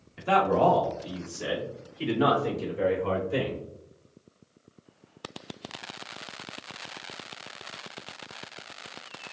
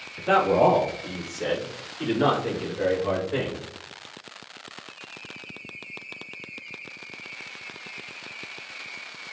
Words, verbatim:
If that were all, Eve said, he did not think it a very hard thing.